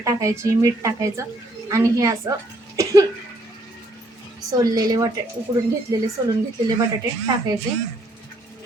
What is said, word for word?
टाकायची, मीठ टाकायचं आणि हे असं सोललेले बटाटे, उकडून घेतलेले सोलून घेतलेले बटाटे टाकायचे